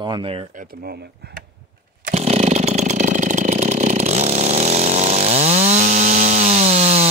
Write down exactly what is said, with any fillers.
on there at the moment.